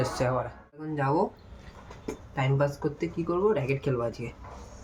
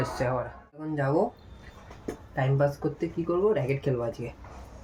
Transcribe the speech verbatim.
এসছে আবার। এখন যাবো টাইম পাস করতে, কি করবো, র্যাকেট খেলবো আজকে।